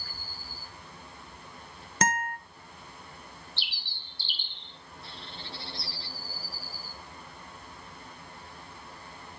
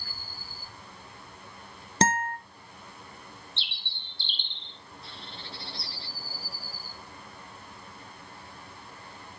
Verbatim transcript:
(no speech)